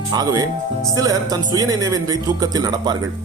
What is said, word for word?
ஆகவே சிலர் தன் சுயநினைவின்றி தூக்கத்தில் நடப்பார்கள்.